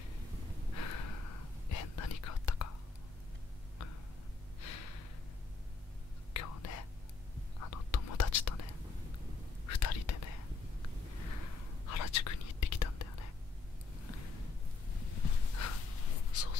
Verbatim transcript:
え、何かあったか。今日ね、あの友達とねふたりでね原宿に行ってきたんだよね。そう